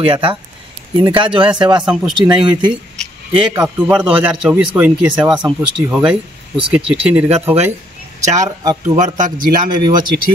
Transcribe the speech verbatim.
गया था। इनका जो है सेवा संपुष्टि नहीं हुई थी। एक अक्टूबर दो हज़ार चौबीस को इनकी सेवा संपुष्टि हो गई, उसकी चिट्ठी निर्गत हो गई। चार अक्टूबर तक जिला में भी वह चिट्ठी